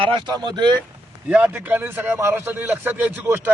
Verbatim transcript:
महाराष्ट्रामध्ये या ठिकाणी सगळ्या महाराष्ट्राने लक्षात घ्यायची गोष्ट आहे।